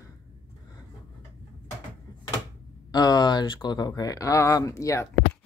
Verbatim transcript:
Uh, just click OK. Um, yeah.